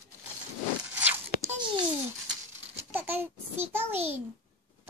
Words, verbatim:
Ini, kita kasih kawin.